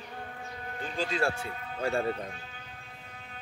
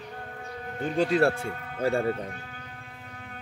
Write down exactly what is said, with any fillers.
দুর্গতি যাচ্ছে ওয়েদারের কারণে।